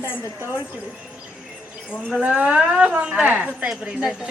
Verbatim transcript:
இந்த தோல் பொங்கலோ பொங்கல்